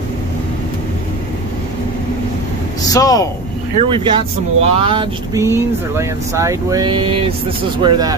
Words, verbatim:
So here we've got some lodged beans. They're laying sideways. This is where that